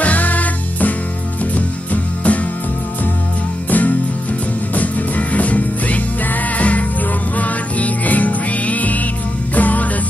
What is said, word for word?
(no speech)